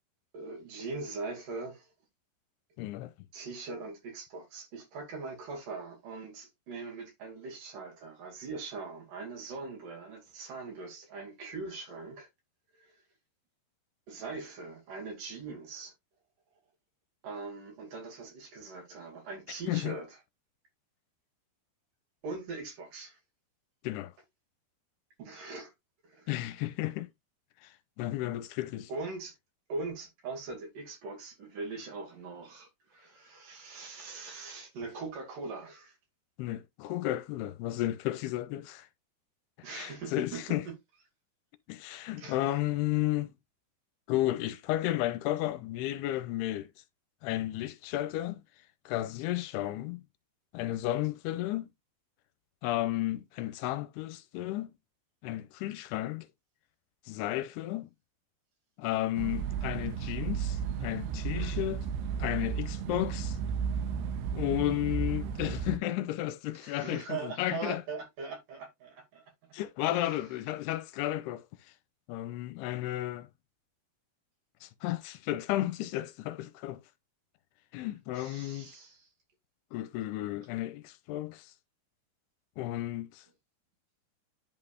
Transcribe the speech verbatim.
Äh, Jeans, Seife, Hm. T-Shirt und Xbox. Ich packe meinen Koffer und nehme mit einen Lichtschalter, Rasierschaum, eine Sonnenbrille, eine Zahnbürste, einen Kühlschrank, Seife, eine Jeans, ähm, und dann das, was ich gesagt habe, ein T-Shirt und eine Xbox. Genau. Langsam wird's kritisch. Und, und außer der Xbox will ich auch noch eine Coca-Cola. Eine Coca-Cola. Was ist denn Pepsi sagt? ähm, gut, ich packe meinen Koffer und nehme mit ein Lichtschalter, Rasierschaum, eine Sonnenbrille, ähm, eine Zahnbürste, einen Kühlschrank, Seife, ähm, eine Jeans, ein T-Shirt, eine Xbox und das hast du gerade gesagt. Warte, warte, ich hatte ich hatte es gerade im Kopf. Ähm, eine. Was? Verdammt, ich hatte es gerade im Kopf. Ähm, gut, gut, gut. Eine Xbox und